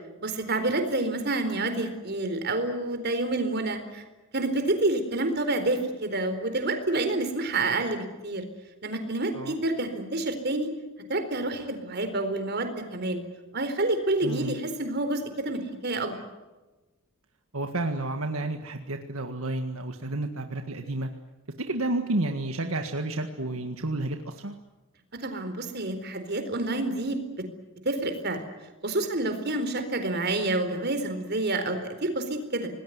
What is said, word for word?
بُص، تعبيرات زي مثلًا يا واد يا تقيل أو ده يوم المنى، كانت بتدّي للكلام طابع دافي كده، ودلوقتي بقينا نسمعها أقل بكتير. لمّا الكلمات دي آه. ترجع تنتشر تاني، هترجّع روح الدُعابة والمودة كمان، وهيخلّي كل جيل إمم. يحس إن هو جزء كده من حكاية أكبر. هو فعلًا لو عملنا يعني تحديات كده أونلاين أو استخدمنا التعبيرات القديمة، تفتكر ده ممكن يعني يشجّع الشباب يشاركوا وينشروا اللهجات أسرع؟ آه طبعًا، بُص هي التحديات أونلاين دي بت بتفرق فعلًا، خصوصًا لو فيها مشاركة جماعية وجوايز رمزية أو تقدير بسيط كده.